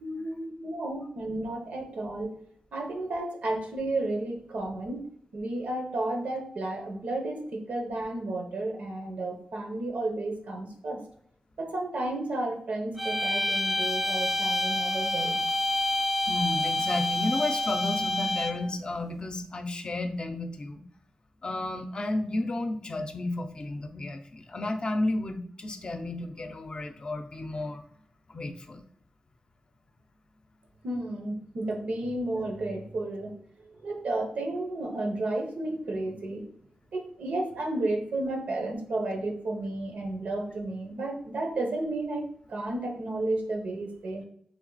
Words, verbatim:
No, not at all. I think that's actually really common. We are taught that bla- blood is thicker than water and uh, family always comes first. But sometimes our friends get us in ways our family never will. Hmm, exactly. You know, I struggles with my parents uh, because I've shared them with you. Um, and you don't judge me for feeling the way I feel. Uh, My family would just tell me to get over it or be more grateful. Hmm, the be more grateful. That uh, thing uh, drives me crazy. Like, yes, I'm grateful my parents provided for me and loved me, but that doesn't mean I can't acknowledge the ways they